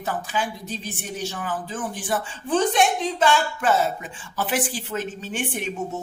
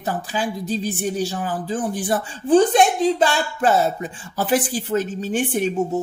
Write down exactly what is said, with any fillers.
est en train de diviser les gens en deux en disant « Vous êtes du bas peuple ». En fait, ce qu'il faut éliminer, c'est les bobos.